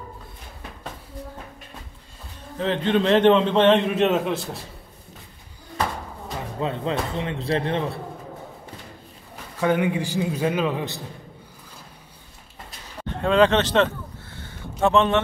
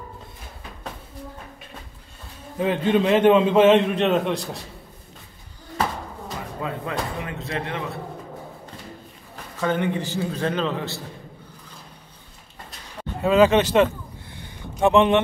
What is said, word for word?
Evet, yürümeye devam. Bir bayağı yürüyeceğiz arkadaşlar. Vay vay vay. Şuranın güzelliğine bak. Kalenin girişinin güzelliğine bak arkadaşlar. Evet arkadaşlar. Tabanları